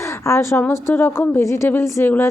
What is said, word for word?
আর সমস্ত রকম ভেজিটেবলস যেগুলো